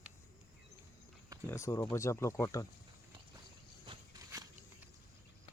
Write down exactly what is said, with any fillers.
या स्वरूपाचे आपलं कॉटन.